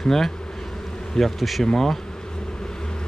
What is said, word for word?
Як то ще ма?